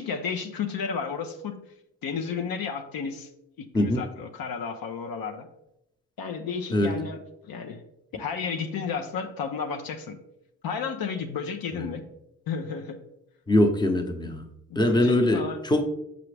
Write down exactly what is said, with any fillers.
ya değişik kültürleri var. Orası full deniz ürünleri ya, Akdeniz iklimi hı hı. zaten o Karadağ falan oralarda. Yani değişik evet. yerler yani her yere gittiğince aslında tadına bakacaksın. Tayland'da peki böcek yedin mi? Yok yemedim ya. Ben ben öyle çok